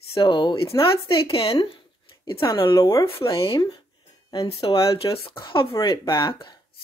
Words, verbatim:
So it's not sticking, it's on a lower flame, and so I'll just cover it back